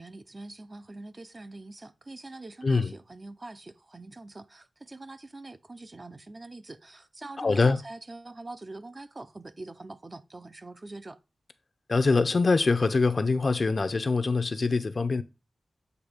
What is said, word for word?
原理、资源循环和人类对自然的影响，可以先了解生态学、嗯，环境化学和环境政策，再结合垃圾分类、空气质量等身边的例子。像澳洲好的，的教材、全球环保组织的公开课和本地的环保活动，都很适合初学者。了解了。生态学和这个环境化学有哪些生活中的实际例子方便